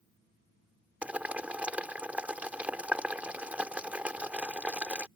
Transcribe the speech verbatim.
(no speech)